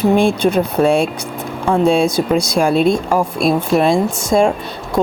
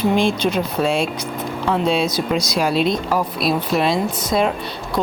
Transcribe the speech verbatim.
me to reflect on the superficiality of influencer culture.